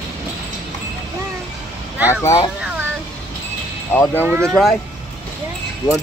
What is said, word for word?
Last ball? All done with this ride? Yeah.